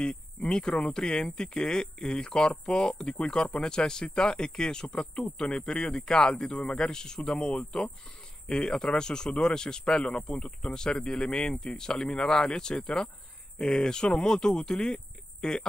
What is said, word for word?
micronutrienti che il corpo, di cui il corpo necessita e che soprattutto nei periodi caldi dove magari si suda molto e attraverso il sudore si espellono appunto tutta una serie di elementi, sali minerali eccetera, eh, sono molto utili e